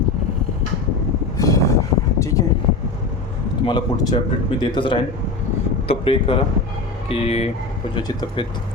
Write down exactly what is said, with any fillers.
ठीक आहे, तुम्हाला पुढचे अपडेट मी देतच राहीन. तर प्रे करा की पूजाची तब्येत